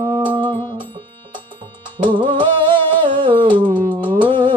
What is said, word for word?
ও